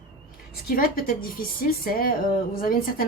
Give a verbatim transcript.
Ce qui va être peut-être difficile, c'est euh, vous avez une certaine